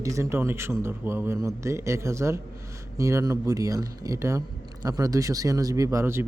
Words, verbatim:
ডিজাইনটা অনেক সুন্দর হুয়াওয়ের মধ্যে এক হাজার নিরানব্বই রিয়াল। এটা আপনার দুইশো ছিয়ানব্বই জিবি বারো জিবি